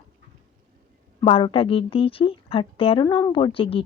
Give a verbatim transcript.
বারোটা গিট দিয়েছি আর তেরো নম্বর যে গিট